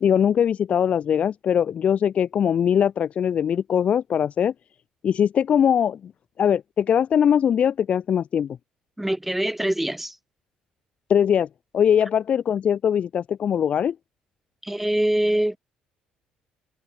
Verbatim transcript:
Digo, nunca he visitado Las Vegas, pero yo sé que hay como mil atracciones de mil cosas para hacer. Hiciste como, a ver, ¿te quedaste nada más un día o te quedaste más tiempo? Me quedé tres días. Tres días. Oye, y aparte del concierto, ¿visitaste como lugares? Eh,